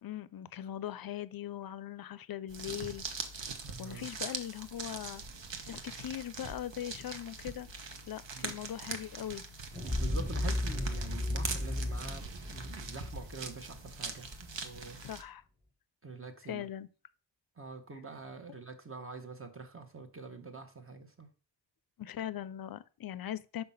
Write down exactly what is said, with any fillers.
إمم، إمم، كان الموضوع هادي وعملوا لنا حفلة بالليل، وما فيش بقى اللي هو ناس كتير بقى زي شرم وكده، لأ كان الموضوع هادي أوي. بالضبط باحس إن يعني البحر لازم معاه زحمة وكده ما يبقاش أحسن حاجة، يعني صح، relaxing فعلًا. آه، تكون بقى relax بقى وعايزة مثلًا ترخّي أعصابِك كده بيبقى ده أحسن حاجة الصراحة. فعلًا هو يعني عايز تعمل